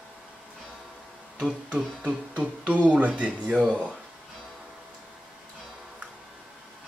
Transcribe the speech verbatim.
Tout, tout, tout, tout, tout l'intérieur.